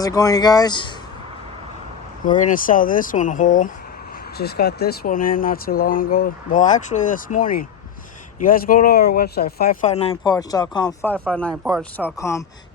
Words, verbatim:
How's it going, you guys? We're gonna sell this one whole. Just got this one in not too long ago. Well, actually this morning. You guys go to our website, five five nine parts dot com, five five nine parts dot com.